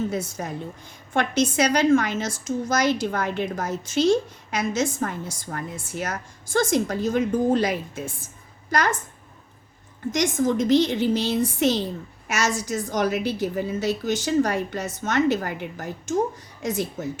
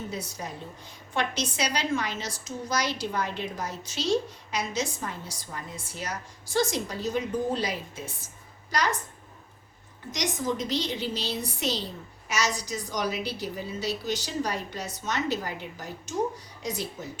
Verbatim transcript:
this value. forty-seven minus two y divided by three, and this minus one is here. So simple, you will do like this. Plus this would be remain same as it is already given in the equation. Y plus one divided by two is equal